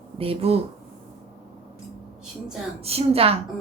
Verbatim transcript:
내부 심장 심장 응.